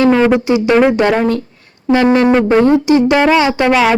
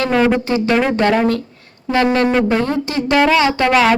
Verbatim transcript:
ನೋಡುತ್ತಿದ್ದಳು ಧರಣಿ. ನನ್ನನ್ನು ಬೈಯುತ್ತಿದ್ದಾರಾ ಅಥವಾ